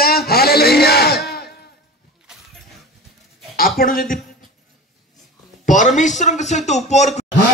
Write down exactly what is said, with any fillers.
आपण जदि परमेश्वर सहित ऊपर